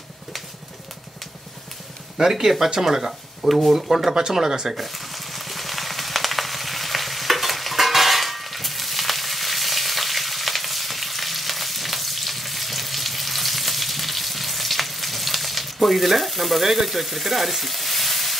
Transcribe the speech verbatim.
நறுக்கிய பச்சை மிளகாய் ஒரு ஒன்றரை பச்சை மிளகாய் சேர்க்குறேன். இப்போ இதில் நம்ம வேக வச்சு வச்சிருக்கிற அரிசி